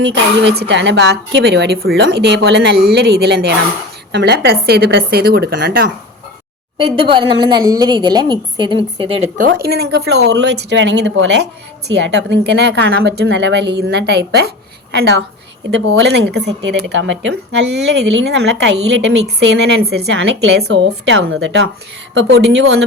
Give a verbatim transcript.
ഇനി കൈ വെച്ചിട്ടാണ് ബാക്കി പരിപാടി ഫുള്ളും ഇതേപോലെ നല്ല രീതിയിൽ എന്ത് ചെയ്യണം, നമ്മൾ പ്രസ് ചെയ്ത് പ്രസ് ചെയ്ത് കൊടുക്കണം കേട്ടോ. അപ്പോൾ ഇതുപോലെ നമ്മൾ നല്ല രീതിയിൽ മിക്സ് ചെയ്ത് മിക്സ് ചെയ്ത് എടുത്തു. ഇനി നിങ്ങൾക്ക് ഫ്ലോറിൽ വെച്ചിട്ട് വേണമെങ്കിൽ ഇതുപോലെ ചെയ്യാം കേട്ടോ. അപ്പോൾ നിങ്ങൾക്ക് തന്നെ കാണാൻ പറ്റും നല്ല വലിയുന്ന ടൈപ്പ് കണ്ടോ, ഇതുപോലെ നിങ്ങൾക്ക് സെറ്റ് ചെയ്തെടുക്കാൻ പറ്റും നല്ല രീതിയിൽ. ഇനി നമ്മളെ കയ്യിലിട്ട് മിക്സ് ചെയ്യുന്നതിനനുസരിച്ചാണ് ക്ലേ സോഫ്റ്റ് ആവുന്നത് കേട്ടോ. അപ്പോൾ പൊടിഞ്ഞു പോകുന്ന